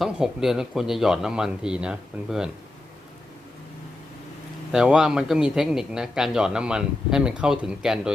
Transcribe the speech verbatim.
ทั้งหกเดือนควรจะหยอดน้ำมันทีนะเพื่อนๆแต่ว่ามันก็มีเทคนิคนะการหยอดน้ำมันให้มันเข้าถึงแกนโดย